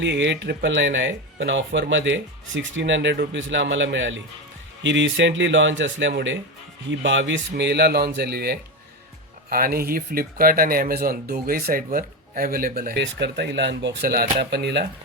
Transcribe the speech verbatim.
Eight triple nine आहे, पण ऑफरमध्ये सिक्स्टीन हंड्रेड रुपीजला आम्हाला मिळाली. ही रिसेंटली लॉन्च असल्यामुळे ही बावीस मेला लॉन्च झालेली आहे आणि ही फ्लिपकार्ट आणि ॲमेझॉन दोघंही साईटवर अवेलेबल आहे. टेस्ट करता हिला अनबॉक्स. चला आता आपण हिला